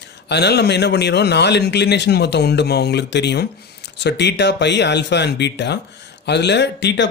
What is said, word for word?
அதனால் நம்ம என்ன பண்ணிடுவோம், நாலு இன்க்ளினேஷன் மொத்தம் உண்டுமா உங்களுக்கு தெரியும். So theta, by, alpha and beta. அதில் டீட்டா